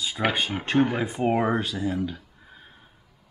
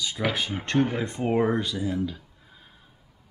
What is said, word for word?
Construction two by fours and